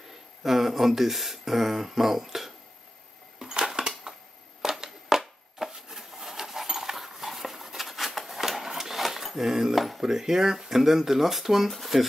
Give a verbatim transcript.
uh, on this uh, mount. And let me put it here. And then the last one is